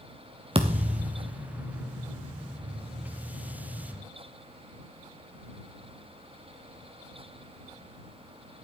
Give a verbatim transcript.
(no speech)